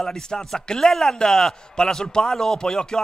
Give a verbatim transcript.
La distanza, Cleland palla sul palo, poi occhio